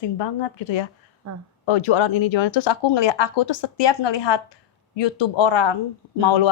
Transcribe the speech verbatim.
penting banget gitu ya. Hmm. Oh, jualan ini jualan, terus aku ngelihat aku tuh setiap ngelihat YouTube orang mau luar